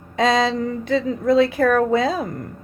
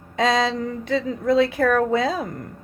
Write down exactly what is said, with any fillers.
and didn't really care a whim